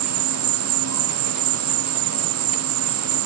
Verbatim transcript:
(no speech)